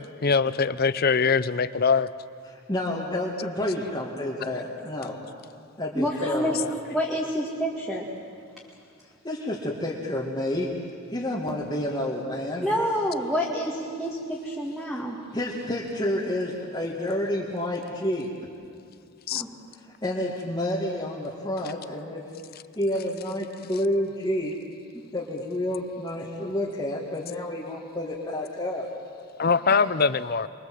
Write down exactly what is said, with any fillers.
You know, we'll take a picture of yours and make it ours. No, no, please don't do that. No. That'd be what, kind of, what is this picture? It's just a picture of me. You don't want to be an old man. No, what is his picture now? His picture is a dirty white Jeep. Oh. And it's muddy on the front, and it's, he had a nice blue Jeep that was real nice to look at, but now he won't put it back up. I don't have it anymore.